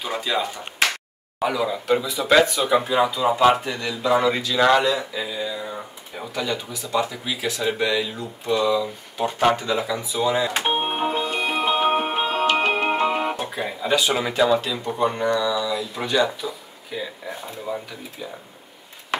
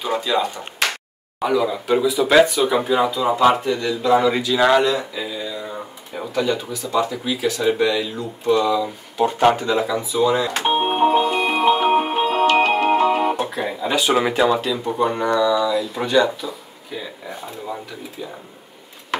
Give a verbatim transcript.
la tirata. Allora, per questo pezzo ho campionato una parte del brano originale e, e ho tagliato questa parte qui che sarebbe il loop portante della canzone. Ok, adesso lo mettiamo a tempo con uh, il progetto che è a novanta bpm.